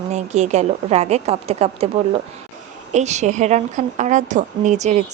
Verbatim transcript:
সামনে এগিয়ে গেল, রাগে কাঁপতে কাঁপতে বলল, এই শেহরান খান আরাধ্য নিজের